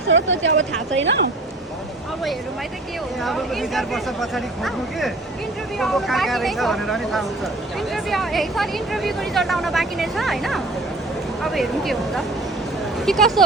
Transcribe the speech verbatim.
सरस चाहिँ अब थाहा छैन अब हेरौँ है त के हुन्छ अब दुई चार वर्ष पछाडि खोज्नु के इन्टरभ्यु आउन बाँकी नै छ भनेर नि थाहा हुन्छ इन्टरभ्यु ए सरी इन्टरभ्युको रिजल्ट आउन बाँकी नै छ हैन अब हेरौँ के हुन्छ कि कस्तो